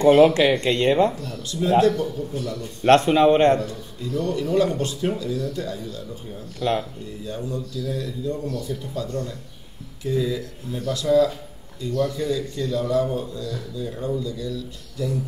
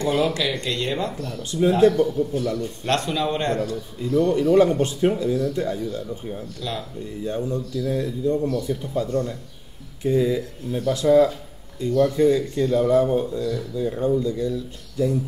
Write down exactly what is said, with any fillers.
color que, que lleva. Claro, simplemente la, por, por la luz. La hace una obra. La luz. Y luego, y luego la composición, evidentemente, ayuda, lógicamente. Claro. Y ya uno tiene, yo tengo como ciertos patrones que me pasa igual que, que le hablábamos eh, de Raúl, de que él ya